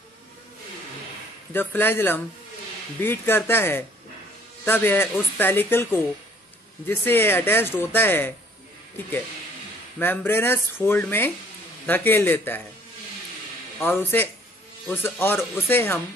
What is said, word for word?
जब flagellum beat करता है तब यह उस पेलिकल को जिससे यह अटैच्ड होता है, ठीक है, मेम्ब्रेनस फोल्ड में धकेल देता है और उसे उस और उसे हम